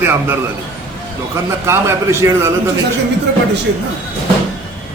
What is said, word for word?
आमदार झाले. लोकांना काम अप्रिशिएट झालं तर मित्र पाठीशी आहेत ना.